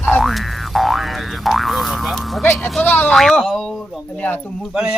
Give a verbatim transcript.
Okay, ito na ako. Oh, ito mo.